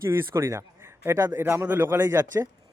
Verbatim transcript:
Use করি না, এটা এটা আমাদের লোকালেই যাচ্ছে।